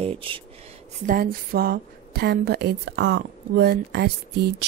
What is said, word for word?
H stands for Temper is on when S D G